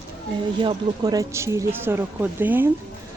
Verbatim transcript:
Яблуко Red Chili сорок один.